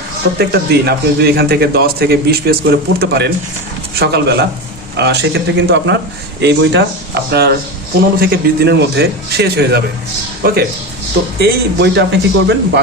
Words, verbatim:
প্রত্যেকটা দিন আপনি যদি এখান থেকে দশ থেকে বিশ পেজ করে পড়তে পারেন সকালবেলা, সেক্ষেত্রে কিন্তু আপনার এই বইটা আপনার পনেরো থেকে বিশ দিনের মধ্যে শেষ হয়ে যাবে। ওকে, তো এই বইটা আপনি কি করবেন,